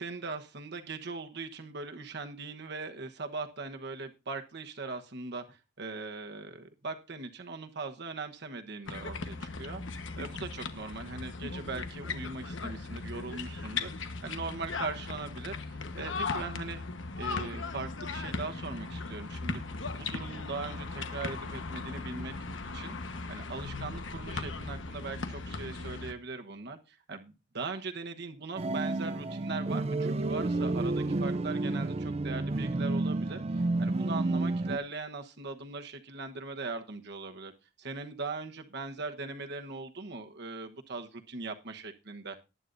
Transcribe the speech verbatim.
Senin de aslında gece olduğu için, böyle, üşendiğini ve, eee, sabah da, hani, böyle, farklı işler aslında, eee, baktığın için onu fazla önemsemediğin de ortaya çıkıyor. Eee, bu da çok normal. Hani, gece belki uyumak istemişsindir, yorulmuşsundur. Hani, normal karşılanabilir. Eee, peki ben, hani, eee, farklı bir şey daha sormak istiyorum. Şimdi bu durumun daha önce tekrar edip etmediğini bilmek için, hani, alışkanlık kurma şeklin hakkında belki çok şey söyleyebilir bunlar. Hani, daha önce denediğin buna benzer rutinler var mı? Çünkü varsa aradaki farklar genelde çok değerli bilgiler olabilir. Hani, bunu anlamak ilerleyen aslında adımları şekillendirmede yardımcı olabilir. Senin, hani, daha önce benzer denemelerin oldu mu, eee, bu tarz rutin yapma şeklinde?